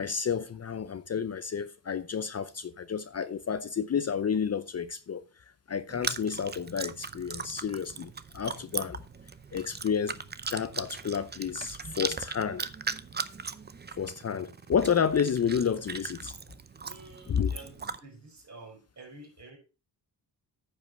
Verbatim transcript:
myself now, I'm telling myself I just have to. I just I, in fact it's a place I would really love to explore. I can't miss out on that experience. Seriously. I have to go and experience that particular place firsthand. Firsthand. What other places would you love to visit? Yeah, there's this um every every